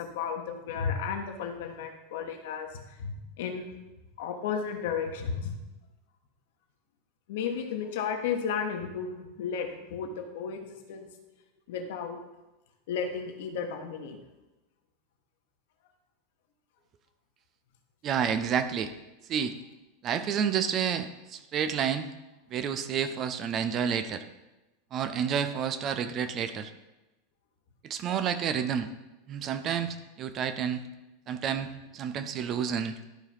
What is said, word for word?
about the fear and the fulfillment pulling us in opposite directions. Maybe the maturity is learning to let both the coexistence without letting either dominate. Yeah, exactly. See, life isn't just a straight line where you save first and enjoy later, or enjoy first or regret later. It's more like a rhythm. Mm, Sometimes you tighten, sometimes sometimes you loosen,